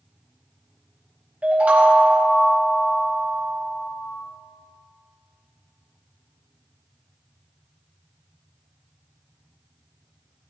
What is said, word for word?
(no speech)